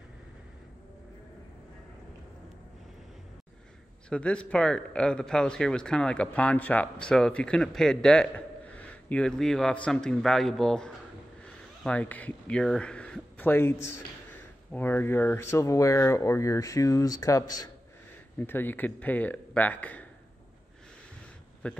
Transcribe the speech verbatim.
So this part of the palace here was kind of like a pawn shop. So if you couldn't pay a debt, you would leave off something valuable, like your plates or your silverware or your shoes, cups, until you could pay it back. But